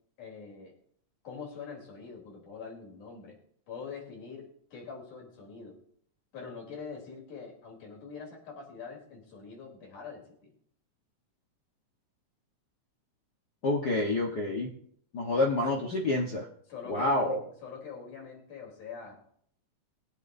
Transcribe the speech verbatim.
eh, cómo suena el sonido, porque puedo darle un nombre, puedo definir qué causó el sonido, pero no quiere decir que, aunque no tuviera esas capacidades, el sonido dejara de existir. Ok, ok. No joder, hermano, tú sí piensas. Solo wow. Que, solo que obviamente, o sea,